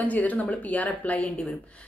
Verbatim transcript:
ചെയ്തിട്ട് നമ്മൾ P R apply ചെയ്യേണ്ടി വരും.